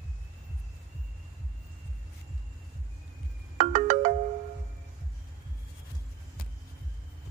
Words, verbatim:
(no speech)